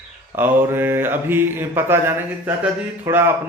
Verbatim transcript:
और अभी पता जानेंगे। चाचा जी थोड़ा अपना